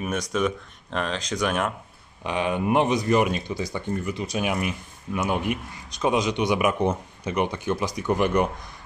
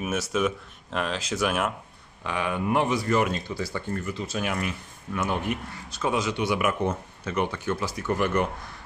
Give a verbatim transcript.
inny styl siedzenia. Nowy zbiornik tutaj z takimi wytłuczeniami na nogi. Szkoda, że tu zabrakło tego takiego plastikowego